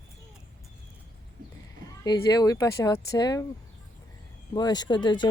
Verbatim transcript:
এই যে ওই পাশে হচ্ছে বয়স্কদের জন্য